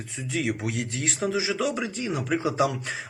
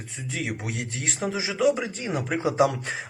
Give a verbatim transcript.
цю дію, бо є дійсно дуже добрі дії. Наприклад, там